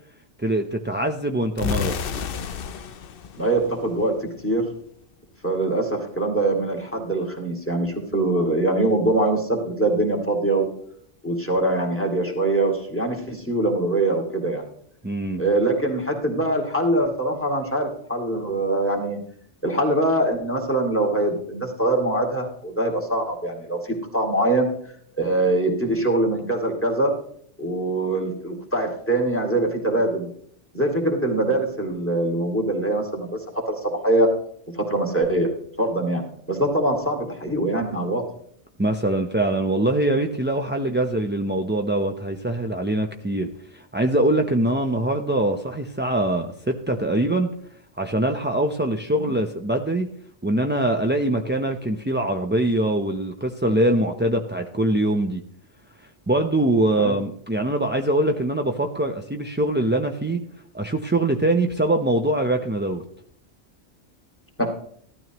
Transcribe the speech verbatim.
تتعذب وانت مرض. ما هي بتاخد وقت كتير، فللاسف الكلام ده من الحد للخميس. يعني شوف يعني يوم الجمعه يوم السبت بتلاقي الدنيا فاضيه والشوارع يعني هاديه شويه، يعني في سيوله مروريه او كده يعني. مم. لكن حته بقى الحل الصراحه انا مش عارف الحل. يعني الحل بقى ان مثلا لو الناس تغير مواعيدها، وده هيبقى صعب. يعني لو في قطاع معين يبتدي شغل من كذا لكذا والقطاع الثاني يعني زي ما في تبادل، زي فكره المدارس اللي موجوده اللي هي مثلا مدرسه فتره صباحيه وفتره مسائيه فرضا يعني، بس ده طبعا صعب تحقيقه يعني على الواقع. مثلا فعلا والله يا ريت يلاقوا حل جذري للموضوع دوت، هيسهل علينا كتير. عايز اقول لك ان انا النهارده صاحي الساعه ستة تقريبا عشان الحق اوصل للشغل بدري، وان انا الاقي مكان اركن فيه العربيه، والقصه اللي هي المعتاده بتاعت كل يوم دي. برضو يعني انا بقى عايز اقول لك ان انا بفكر اسيب الشغل اللي انا فيه اشوف شغل تاني بسبب موضوع الركنه دوت.